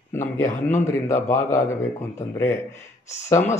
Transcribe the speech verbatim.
ನಮಗೆ ಹನ್ನೊಂದರಿಂದ ಭಾಗ ಆಗಬೇಕು ಅಂತಂದರೆ ಸಮ